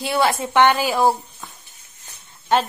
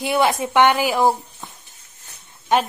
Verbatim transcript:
hiwa si pare og